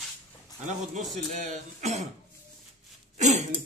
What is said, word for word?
هناخد نص ال